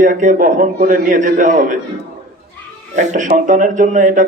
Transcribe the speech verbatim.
বহন করে নিয়ে যেতে হবে। একটা সন্তানের জন্য এটা